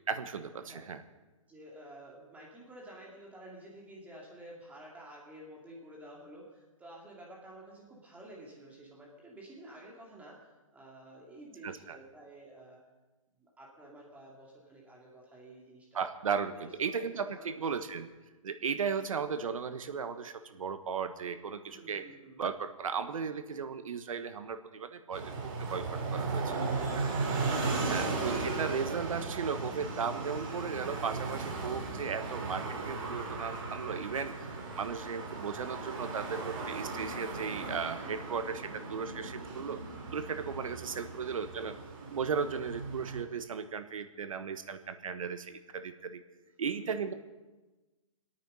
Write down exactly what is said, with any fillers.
এখন শুনতে পাচ্ছি। হ্যাঁ। হ্যাঁ, যে আ মাইকিং করে জানাই দিল তারা নিজে থেকেই যে আসলে ভাড়াটা আগের মতোই করে দেওয়া হলো। তো আসলে ব্যাপারটা আমার কাছে খুব ভালো লেগেছিল সেই সময়। এটা বেশিদিন আগের কথা না। আ এই বেশ আচ্ছা। প্রায় আ আট নয় মাস বা বছরখানেক আগের কথা এই জিনিসটা। বাহ! দারুণ তো কিন্তু। এইটা কিন্তু আপনি ভালো ঠিক লেগেছিল। বলেছেন। যে এইটাই হচ্ছে আমাদের জনগণ হিসেবে আমাদের সবচেয়ে বড় পাওয়ার যে কোন কিছুকে হুম, হুম। বয়কট করা। আমাদের এদিকে যেমন ইসরায়েলে হামলার প্রতিবাদে বয় কোককে বয়কট করা হয়েছিল। হ্যাঁ, তো এটার রেজাল্ট আসছিল কোকের দাম যেমন পড়ে গেল, পাশাপাশি কোক যে এত মার্কেটকে পরিবর্তন আন আনলো, ইভেন মানুষজনকে বোঝানোর জন্য তাদের হচ্ছে ইস্ট এশিয়ার যেই আ হেডকোয়ার্টার সেটা তুরস্কে শিফট করলো। তুরস্কে একটা কোম্পানির কাছে সেল করে দিল যেন বোঝানোর জন্য যে তুরস্ক যেহেতু ইসলামিক কান্ট্রি, দেন আমরা ইসলামিক কান্ট্রি আন্ডারে আছি ইত্যাদি, ইত্যাদি। এইটা কিন্তু